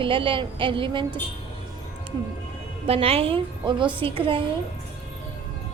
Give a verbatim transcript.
Pillar element बनाए हैं और वो सीख रहे हैं।